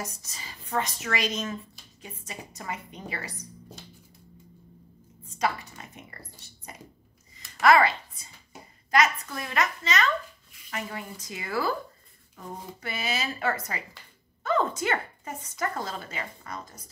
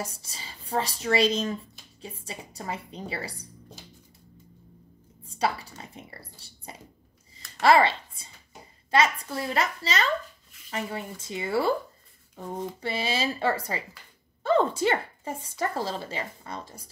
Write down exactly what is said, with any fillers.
Just frustrating. Get stuck to my fingers. Stuck to my fingers, I should say. All right, that's glued up now. I'm going to open, or sorry. Oh dear, that's stuck a little bit there. I'll just